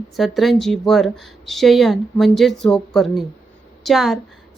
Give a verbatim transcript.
सतरंजी वर शयन म्हणजे झोप करणे. चार.